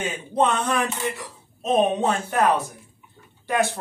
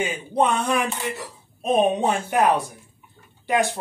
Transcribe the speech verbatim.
one hundred on one thousand. That's